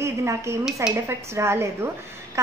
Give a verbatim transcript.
ఇది నాకేమీ side effects రాలేదు.